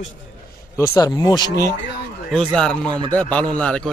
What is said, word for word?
Do'stlar, Moshni o'zlarining nomida ballonlari